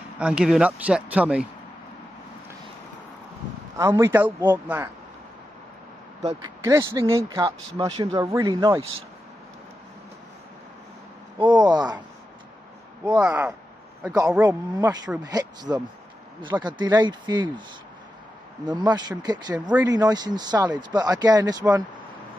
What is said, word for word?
and give you an upset tummy. And we don't want that. But glistening ink caps mushrooms are really nice. Oh, wow! I got a real mushroom hit to them. It's like a delayed fuse, and the mushroom kicks in really nice in salads. But again, this one